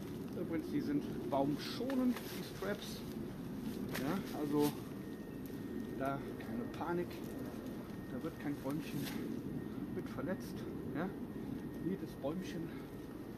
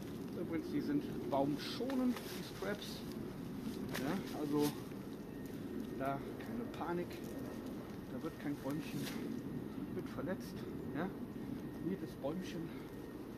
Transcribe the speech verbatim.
Übrigens, die sind baumschonend, die Straps. Ja, also da keine Panik. Da wird kein Bäumchen mit verletzt. Ja. Jedes Bäumchen